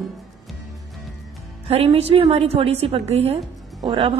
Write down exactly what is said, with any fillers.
हरी मिर्च भी हमारी थोड़ी सी पक गई है और अब